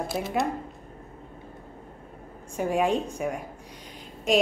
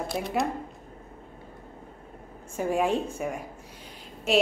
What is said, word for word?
tengan. ¿Se ve ahí? Se ve.